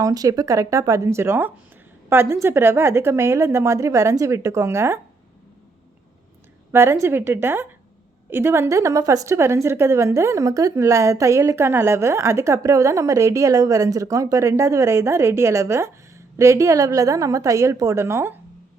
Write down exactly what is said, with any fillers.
Round shape கரெக்டாக பதிஞ்சிரும். பதிஞ்ச பிறகு அதுக்கு மேலே இந்த மாதிரி வரைஞ்சி விட்டுக்கோங்க. வரைஞ்சி விட்டுட்டு இது வந்து நம்ம ஃபஸ்ட்டு வரைஞ்சிருக்கிறது வந்து நமக்கு தையலுக்கான அளவு. அதுக்கப்புறம் தான் நம்ம ரெடி அளவு வரைஞ்சிருக்கோம். இப்போ ரெண்டாவது வரை தான் ரெடி அளவு. ரெடி அளவில் தான் நம்ம தையல் போடணும்.